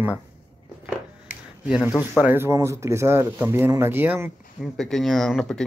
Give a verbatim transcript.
Bien, entonces para eso vamos a utilizar también una guía, un pequeña, una pequeña